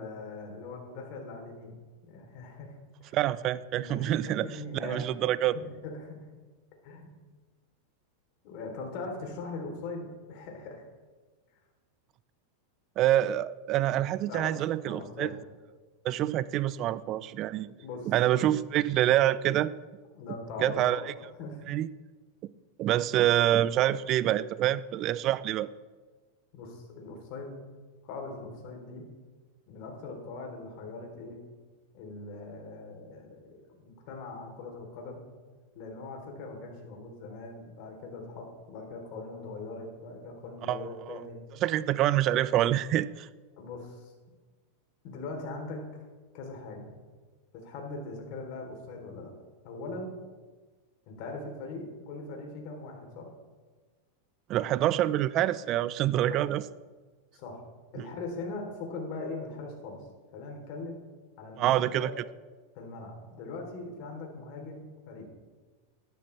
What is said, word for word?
اللي هو دافع اللي عليه يعني. فاهم فاهم فاهم. لا لا، مش للدرجات دي. طب تعرف تشرح لي الاوفسايد؟ آه، انا انا حتى انا عايز اقول لك الاوفسايد بشوفها كتير بس ما اعرفهاش يعني. بص، انا بشوف رجل لاعب كده ده انت جت على عبيط. رجل التاني، بس آه، مش عارف ليه بقى، انت فاهم؟ اشرح لي بقى. بص الاوفسايد، قاعدة الاوفسايد دي من اكتر القواعد اللي حيرت ايه ال- مجتمع كرة القدم. لان هو على فكرة ما كانش موجود زمان، بعد كده اتحط، بعد كده القوانين اتغيرت، بعد كده القوانين اه اتغيرت اه، تاني. شكلك انت كمان مش عارفها ولا ايه؟ بص دلوقتي عندك كذا حاجة بتحدد اذا كان اللاعب اوفسايد ولا لا. اولا، انت عارف الفريق، كل فريق فيه كام واحد صح؟ لا، حداشر بالحارس يعني، مش الدرجات دي اصلا. صح. الحارس هنا فكك بقى ايه من الحارس خالص، خلينا نتكلم على اه، الناس ده اللي كده واقفة كده. في الملعب. دلوقتي في عندك مهاجم فريق،